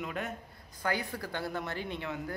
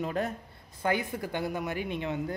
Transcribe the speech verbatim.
என்னோட சைஸுக்கு தகுந்த மாதிரி நீங்கள் வந்து